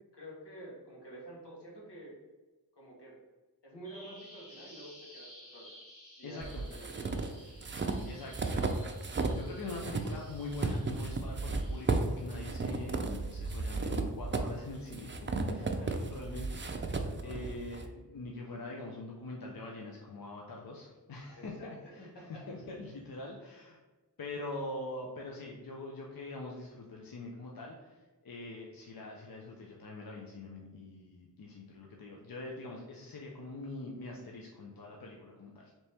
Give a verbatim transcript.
Creo que como que dejan todo, siento que como que es muy dramático al final y luego se queda suelta. Y ya. Exacto. Exacto. Yo creo que es una película muy buena, no es para cualquier público porque nadie se, se sueña de cuatro horas en el cine. Realmente. Eh, ni que fuera, digamos, un documental de ballenas como Avatar dos. Literal. Pero, pero sí, yo, yo que digamos disfruto el cine como tal, eh, sí la, sí la disfruté, yo también me la vi en cine, men, y, y sí, lo que te digo, yo digamos, ese sería como mi, mi asterisco en toda la película como tal.